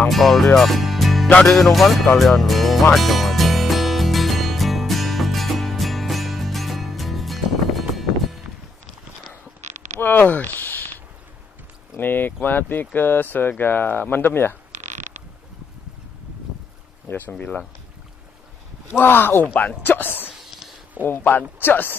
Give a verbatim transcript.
angkol dia. Jadi inovasi sekalian loh, macam-macam. Wah, nikmati kesega mendem ya. Ya sembilan. Wah, umpan jos, umpan jos.